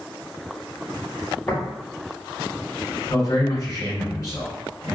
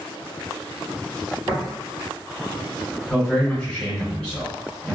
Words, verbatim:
Felt very much ashamed of himself.